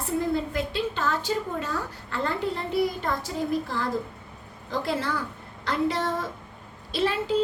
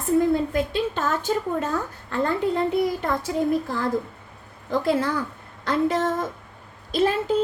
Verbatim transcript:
అసలు మేము పెట్టిన టార్చర్ కూడా అలాంటి ఇలాంటి టార్చర్ ఏమీ కాదు, ఓకేనా. అండ్ ఇలాంటి